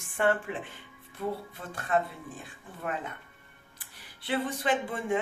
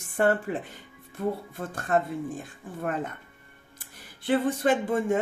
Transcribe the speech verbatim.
simple pour votre avenir. Voilà. Je vous souhaite bonheur.